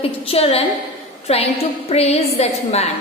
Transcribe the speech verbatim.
picture and trying to praise that man.